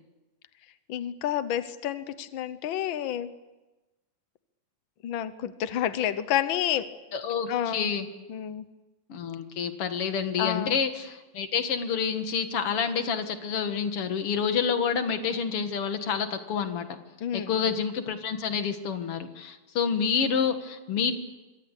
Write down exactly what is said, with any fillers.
ఇంకా బెస్ట్ అనిపించిందంటే నాకు గుర్తు రావట్లేదు. కానీ ఆ! ఓకే. హ్మ్. ఓకే. పర్లేదండి. అంటే ఆ! మెడిటేషన్ గురించి చాలా అంటే చాలా చక్కగా వివరించారు. ఈ రోజుల్లో గూడా మెడిటేషన్ చేసేవాళ్ళు చాలా తక్కువనమాట. హ్మ్. ఎక్కువగా హ్మ్. జిమ్‌కి ప్రిఫరెన్స్ అనేది ఇస్తూ ఉన్నారు. సో, మీరు మీ